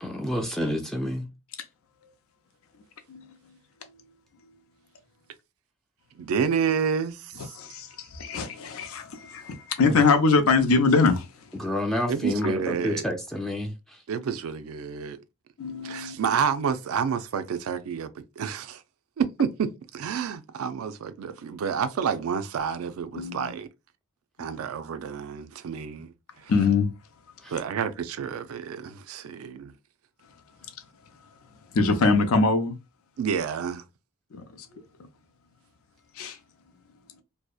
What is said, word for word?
Well, send it to me. Dennis. Anthony, how was your Thanksgiving dinner? Girl, now female up here texting me. It was really good. My, I almost, I almost fucked the turkey up. I almost fucked it up. But I feel like one side of it was like kind of overdone to me. Mm-hmm. But I got a picture of it. Let me see. Did your family come over? Yeah. Oh, that's good.